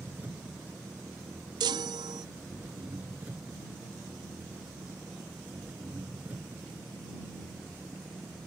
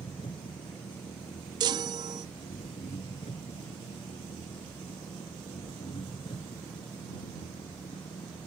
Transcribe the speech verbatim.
(no speech)